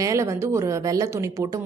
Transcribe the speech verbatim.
மேலே வந்து ஒரு வெள்ளை துணி போட்டு